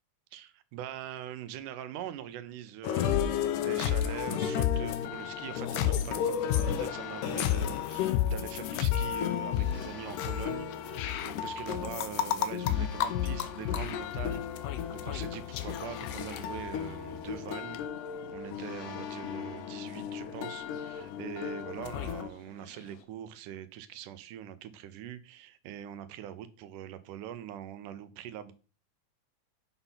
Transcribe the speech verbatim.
Ben, généralement, on organise euh, des chalets au sud euh, pour le ski. Enfin, c'est pas comme peut-être ça m'est arrivé d'aller d'aller faire du ski euh, avec des amis en Pologne. Parce que là-bas, euh, voilà, ils ont des grandes pistes, des grandes montagnes. Donc on s'est dit pourquoi pas. Donc on a loué euh, deux vannes. On était en voiture de dix-huit, je pense. Et voilà, on a, on a fait les courses et tout ce qui s'ensuit. On a tout prévu. Et on a pris la route pour euh, la Pologne. On a, on a lou- pris la